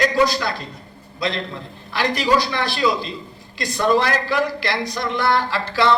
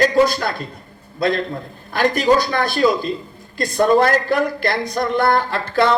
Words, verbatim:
एक घोषणा केली बजेटमध्ये, आणि ती घोषणा अशी होती की सर्वायकल कॅन्सरला अटकाव